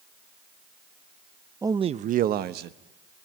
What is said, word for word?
Only realize it.